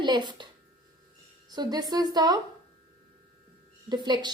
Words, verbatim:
left. So this is the deflection.